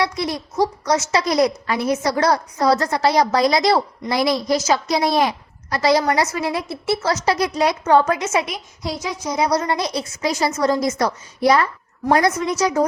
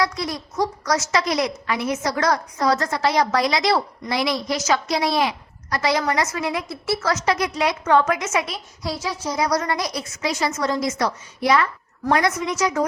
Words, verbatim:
केली, खूप कष्ट केलेत आणि हे सगळं सहजच आता या बाईला देऊ? नाही नाही, हे शक्य नाही आहे. आता या मनस्विनीने किती कष्ट घेतलेत प्रॉपर्टीसाठी हे हिच्या चेहऱ्यावरून आणि एक्सप्रेशन्सवरून दिसतं. या मनस्विनीच्या